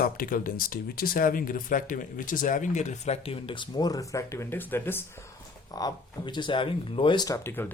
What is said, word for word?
optical density, which is having refractive, which is having a refractive index, more refractive index, that is uh, which is having lowest optical density.